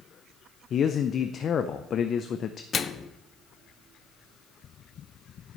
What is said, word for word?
He is indeed terrible, but it is with a T.